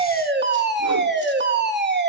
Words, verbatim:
(no speech)